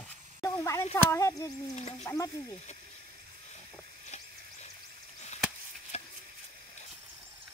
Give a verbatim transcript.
Lúc ông vãi bên cho hết, ông vãi mất cái gì?